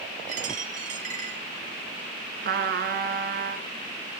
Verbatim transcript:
(no speech)